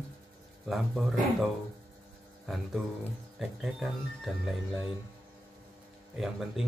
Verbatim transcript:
lampor atau hantu ek-ekan dan lain-lain. Yang penting